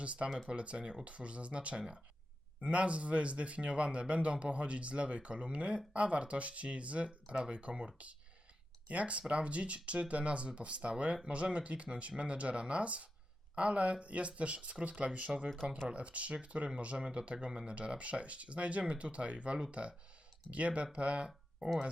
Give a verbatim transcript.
Wykorzystamy polecenie utwórz zaznaczenia. Nazwy zdefiniowane będą pochodzić z lewej kolumny, a wartości z prawej komórki. Jak sprawdzić, czy te nazwy powstały? Możemy kliknąć menedżera nazw, ale jest też skrót klawiszowy kontrol F trzy, którym możemy do tego menedżera przejść. Znajdziemy tutaj walutę G B P, U S